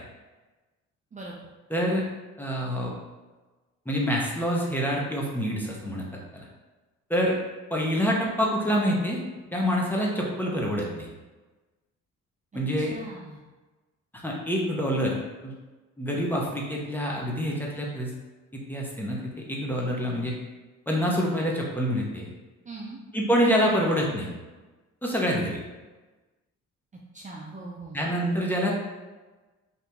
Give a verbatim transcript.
तर अ, म्हणजे मॅस्लॉज hierarchy of needs असं म्हणतात त्याला. तर पहिला टप्पा कुठला माहिती आहे? त्या माणसाला चप्पल परवडत नाही. म्हणजे हां, एक डॉलर गरीब आफ्रिकेतल्या अगदी ह्याच्यातल्या परिस्थिती असते ना, तिथे एक डॉलरला म्हणजे पन्नास रुपये ला चप्पल मिळते. ती पण ज्याला परवडत नाही, तो सगळ्यात गरीब. अच्छा. हो, हो. त्यानंतर ज्याला